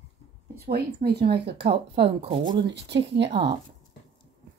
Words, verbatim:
It's waiting for me to make a phone call and it's ticking it up.